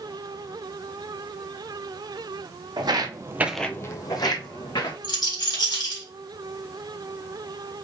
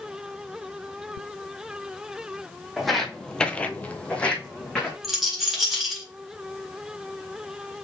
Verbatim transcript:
(no speech)